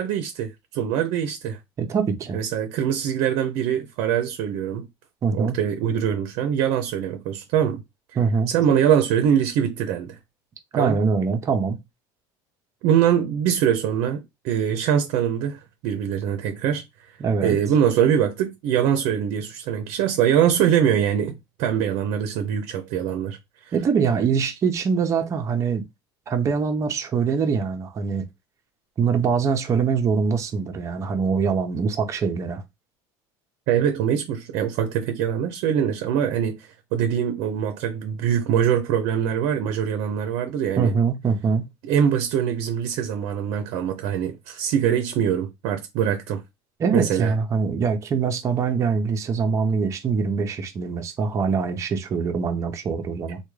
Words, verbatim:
değişti. Tutumlar değişti. E tabii ki. Mesela kırmızı çizgilerden biri, farazi söylüyorum. Hı hı. Ortaya uyduruyorum şu an. Yalan söylemek olsun, tamam mı? Hı hı. Sen bana yalan söyledin, ilişki bitti dendi. Tamam. Aynen öyle. Tamam. Bundan bir süre sonra e, şans tanındı birbirlerine tekrar. Evet. E, bundan sonra bir baktık, yalan söyledin diye suçlanan kişi asla yalan söylemiyor yani. Pembe yalanlar dışında büyük çaplı yalanlar. E tabii ya, ilişki içinde zaten hani pembe yalanlar söylenir yani. Hani bunları bazen söylemek zorundasındır yani. Hani o yalan, ufak şeylere. Evet, o mecbur. Yani ufak tefek yalanlar söylenir ama hani o dediğim o matrak büyük majör problemler var ya, majör yalanlar vardır ya Hı hani. hı hı hı. En basit örnek bizim lise zamanından kalma ta hani sigara içmiyorum artık bıraktım Evet yani mesela. hani ya ki mesela ben yani lise zamanını geçtim, yirmi beş yaşındayım mesela, hala aynı şeyi söylüyorum annem sorduğu zaman.